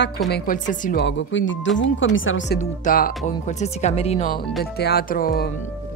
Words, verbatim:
come in qualsiasi luogo, quindi dovunque mi sarò seduta o in qualsiasi camerino del teatro